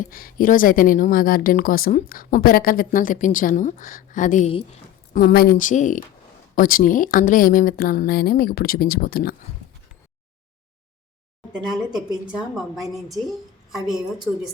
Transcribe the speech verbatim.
ఈరోజు అయితే నేను మా గార్డెన్ కోసం ముప్పై రకాల విత్తనాలు తెప్పించాను. అది ముంబై నుంచి వచ్చినాయి. అందులో ఏమేమి విత్తనాలు ఉన్నాయని మీకు ఇప్పుడు చూపించబోతున్నా. విత్తనాలు తెప్పించాం ముంబై నుంచి, అవి ఏవో చూపిస్తాను.